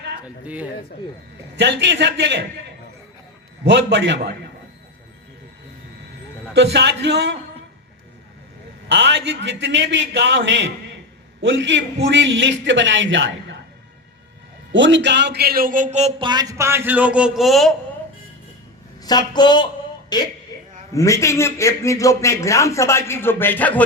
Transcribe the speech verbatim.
चलती है चलती है सब जगह, बहुत बढ़िया बात। तो साथियों, आज जितने भी गांव हैं उनकी पूरी लिस्ट बनाई जाए। उन गांव के लोगों को, पांच पांच लोगों को, सबको एक मीटिंग, अपनी जो अपने ग्राम सभा की जो बैठक